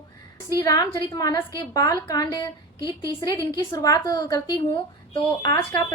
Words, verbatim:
श्री रामचरितमानस के बाल कांड की तीसरे दिन की शुरुआत करती हूँ। तो आज का